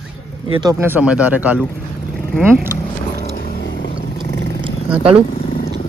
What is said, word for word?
ये तो अपने समझदार है कालू। हम्म हाँ कालू।